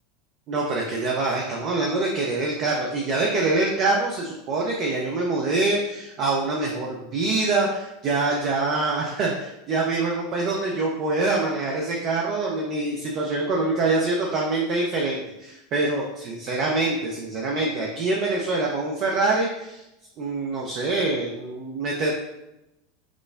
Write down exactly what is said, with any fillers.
No, pero es que ya va, estamos hablando de querer el carro. Y ya de querer el carro se supone que ya yo me mudé a una mejor vida, ya, ya, ya vivo en un país donde yo pueda manejar ese carro, donde mi situación económica haya sido totalmente diferente. Pero sinceramente, sinceramente, aquí en Venezuela con un Ferrari, mm, no sé, meter